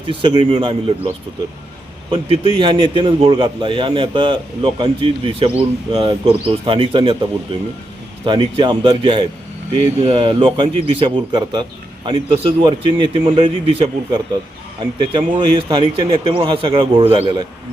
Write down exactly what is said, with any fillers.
ती सगळी मिळून आम्ही लढलो असतो तर. पण तिथंही ह्या नेत्यानंच गोळ घातला. ह्या नेता लोकांची दिशाभूल करतो. स्थानिकचा नेता बोलतोय मी. स्थानिकचे आमदार जे आहेत ते लोकांची दिशाभूल करतात आणि तसंच वरचे नेते मंडळाची दिशाभूल करतात आणि त्याच्यामुळं हे स्थानिकच्या नेत्यामुळं हा सगळा घोळ झालेला आहे.